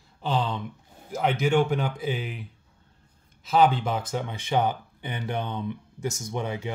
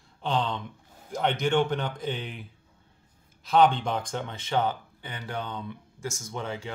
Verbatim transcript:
Um, I did open up a hobby box at my shop, and um, this is what I got.